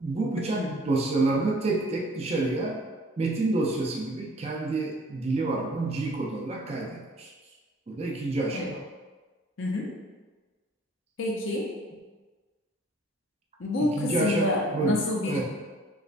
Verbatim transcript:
Bu bıçak dosyalarını tek tek dışarıya metin dosyası gibi kendi dili var onun G-kod olarak kaydediyorsunuz. Bu da ikinci aşama. Evet. Hı hı. Peki. Bu İkinci kısımda aşama, nasıl bir evet.